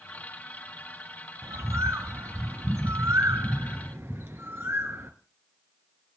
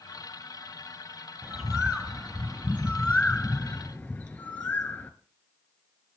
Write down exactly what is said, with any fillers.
(no speech)